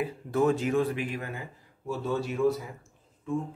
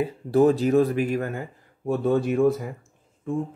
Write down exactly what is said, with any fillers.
दो जीरोस भी गिवन है, वो दो जीरोस हैं टू